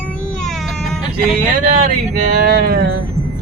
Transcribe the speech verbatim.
Jaya dari nga.